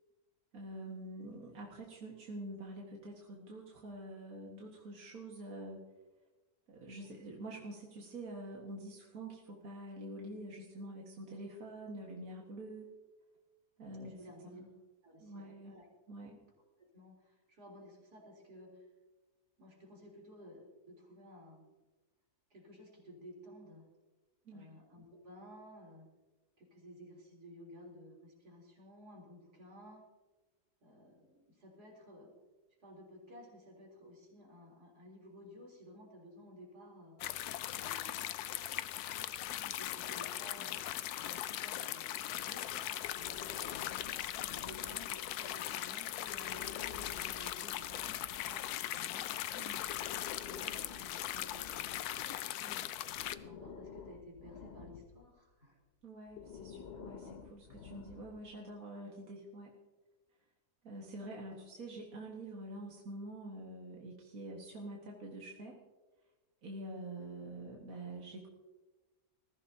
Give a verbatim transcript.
Hem, après tu tu me parlais peut-être d'autres, heu, d'autres choses, heu heu, je sais moi je pensais, tu sais, heu, on dit souvent qu'il faut pas aller au lit justement avec son téléphone, lumière bleue, heu, et Je m'y attendais cetera. aussi, ouais, Ouais, pareil, ouais. complètement. Je veux rebondir sur ça parce que moi je te conseille plutôt, heu, de trouver un quelque chose qui te détende, heu, Ouais. un bon bain, heu, quelques exercices de yoga ou de respiration, un bon bouquin. Heu, ça peut être, heu, tu parles de podcast, mais ça peut être aussi un un un livre audio si vraiment tu as besoin au départ, heu, de de te détendre, de réfléchir, heu, de de te détendre et surtout parce que même si, heu, l'audio est de qualité, et cetera, moi je trouve que l'audio c'est vachement différent. Et encore parce que tu as été bercé par l'histoire. Ouais, c'est super, ouais, c'est cool ce que tu me dis. Ouais, ouais, j'adore, heu, l'idée, ouais. Heu, c'est vrai, alors tu sais, j'ai un livre là en ce moment, heu, et qui est sur ma table de chevet et heu, bah, j'ai